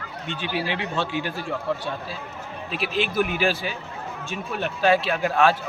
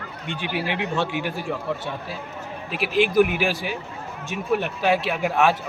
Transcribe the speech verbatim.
BJP में भी बहुत लीडर्स हैं जो अकॉर्ड चाहते हैं, लेकिन एक दो लीडर्स हैं जिनको लगता है कि अगर आज